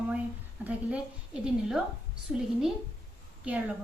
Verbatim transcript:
সময় নাথাকিলে এদিন হলেও চুলিখিনি কেয়াৰ ল'ব।